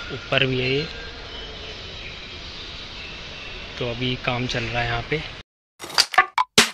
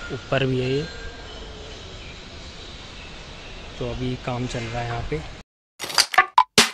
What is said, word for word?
ऊपर भी है ये। तो अभी काम चल रहा है यहाँ पे।